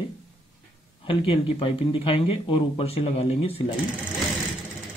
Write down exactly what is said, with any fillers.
हल्की हल्की पाइपिंग दिखाएंगे और ऊपर से लगा लेंगे सिलाई।